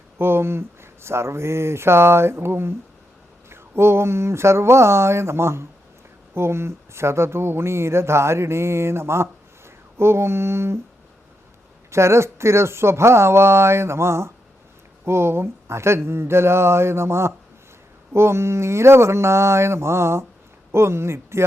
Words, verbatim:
ഓം സർവേശായ ഓം ഓം സർവായ നമഃ. ഓം ശതതൂണീരധാരിണേ നമഃ. ഓം ചരസ്ഥിരസ്വഭാവായ നമഃ. ഓം അചഞ്ചലായ നമഃ. ഓം നീലവർണായ നമഃ. ഓം നിത്യ